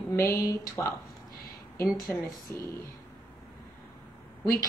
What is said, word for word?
May twelfth, intimacy. We